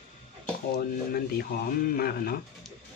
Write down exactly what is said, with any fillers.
คนมันดีหอมมากเนาะ